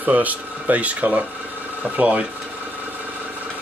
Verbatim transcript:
First base colour applied.